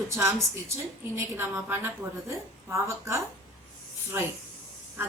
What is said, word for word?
Sam's kitchen. இன்னைக்கு நம்ம பண்ண போறது பாவக்காய் ஃப்ரை.